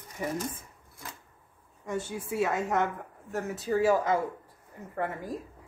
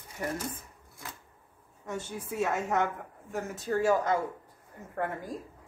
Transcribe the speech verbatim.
pins. As you see, I have the material out in front of me.